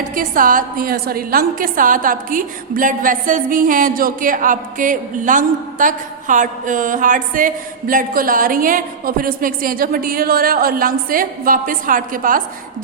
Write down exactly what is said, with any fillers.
के साथ sorry lung के साथ आपकी ब्लड वेसल्स भी हैं जो कि आपके लंग तक हार्ट हार्ट से ब्लड को ला रही हैं और फिर उसमें एक्सचेंज ऑफ मटेरियल हो रहा है और लंग से वापस हार्ट के पास